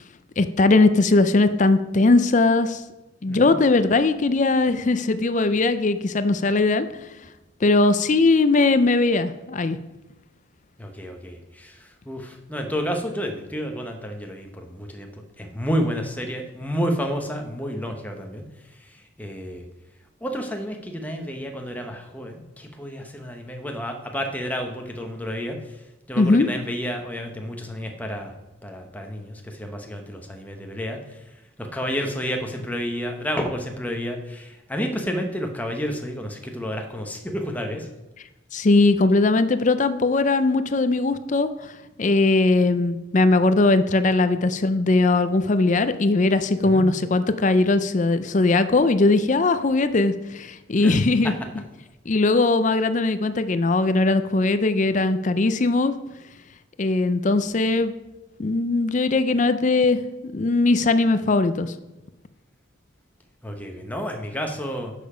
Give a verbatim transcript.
estar en estas situaciones tan tensas. Yo de verdad que quería ese tipo de vida que quizás no sea la ideal, pero sí me, me veía ahí. Ok, ok. Uf. No, en todo caso, yo Detective Conan también yo lo vi por mucho tiempo. Es muy buena serie, muy famosa, muy longeva también. Eh, otros animes que yo también veía cuando era más joven. ¿Qué podría ser un anime? Bueno, a, aparte de Dragon Ball, que todo el mundo lo veía. Yo me acuerdo uh-huh. que también veía, obviamente, muchos animes para, para, para niños, que serían básicamente los animes de pelea. Los Caballeros Zodíacos siempre lo veía, Dragon Ball siempre lo veía. A mí especialmente los Caballeros Zodíacos, no sé si tú lo habrás conocido alguna vez. Sí, completamente, pero tampoco eran mucho de mi gusto. Eh, me me acuerdo de entrar a la habitación de algún familiar y ver así como no sé cuántos caballeros del zodiaco y yo dije, ah, juguetes. Y, y luego más grande me di cuenta que no, que no eran juguetes, que eran carísimos. Eh, entonces, mm, yo diría que no es de mis animes favoritos. Ok, no, en mi caso...